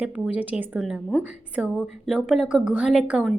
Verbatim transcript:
పూజ చేస్తున్నాము. సో లోపల ఒక గుహ లెక్క ఉంటుంది.